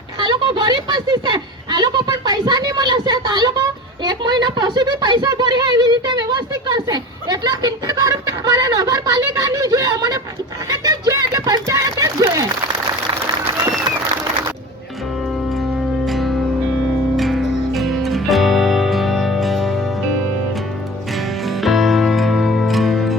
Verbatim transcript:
આ લોકો ગરીબ બસ્તી છે, આ લોકો પણ પૈસા નહીં મળે છે તો આ લોકો એક મહિના પછી બી પૈસા ભરી એવી રીતે વ્યવસ્થિત કરશે. એટલે વિનંતી કરું કે અમારે નગરપાલિકાની જે અમને પંચાયત જ છે એટલે પંચાયત જ જોઈએ.